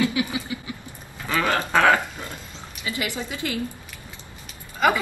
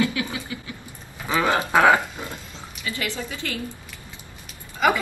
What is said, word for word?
It tastes like the tea. Okay.